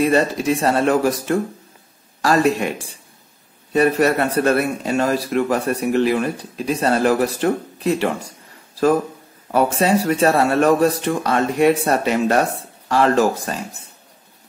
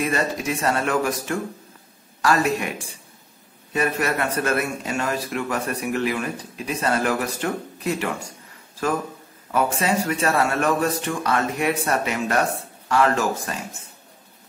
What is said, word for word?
See that it is analogous to aldehydes. Here if we are considering N O H group as a single unit, it is analogous to ketones. So oxygens which are analogous to aldehydes are termed as aldoxynes.